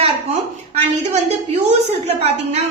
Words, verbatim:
இருக்கும். அண்ட் இது வந்து பியூர் சில்க்ல பாத்தீங்கன்னா